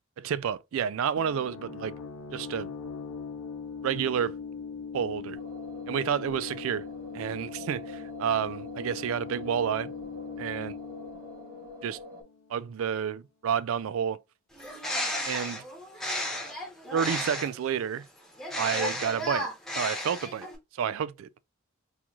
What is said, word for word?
A tip up. Yeah, not one of those, but like just a regular pole holder. And we thought it was secure. And um, I guess he got a big walleye and just plugged the rod down the hole. And thirty seconds later, I got a bite. Oh, I felt a bite, so I hooked it.